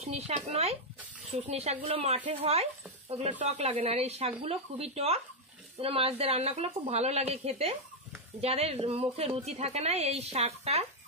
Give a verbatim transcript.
শুশনি শাক নয়, শুশনি শাকগুলো মাঠে হয়, ওগুলো টক লাগে না। আর এই শাকগুলো খুবই টক, ওগুলো মাছ দিয়ে রান্না করলে খুব ভালো লাগে খেতে। যাদের মুখে রুচি থাকে না এই শাকটা